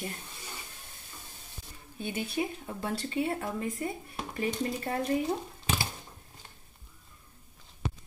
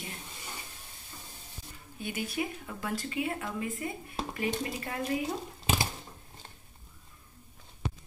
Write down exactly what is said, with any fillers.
ये देखिए अब बन चुकी है। अब मैं इसे प्लेट में निकाल रही हूँ।